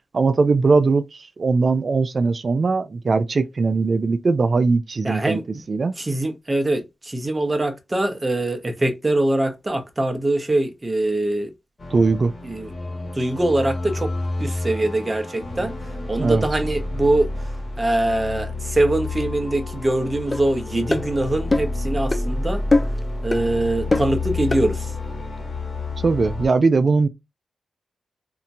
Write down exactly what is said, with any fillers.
Ama tabii Brotherhood ondan on sene sonra gerçek finaliyle birlikte daha iyi çizim Yani hem kalitesiyle. çizim, evet evet, çizim olarak da e, efektler olarak da aktardığı şey, Duygu. e, e, duygu olarak da çok üst seviyede gerçekten. Onda da Evet. hani bu e, Seven filmindeki gördüğümüz o yedi günahın hepsini aslında e, tanıklık ediyoruz. Tabii. Ya bir de bunun